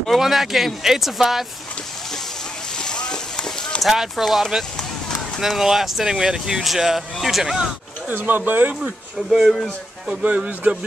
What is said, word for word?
We won that game, eight to five. Tied for a lot of it. And then in the last inning, we had a huge, uh, huge inning. This is my baby. My baby's, my baby's got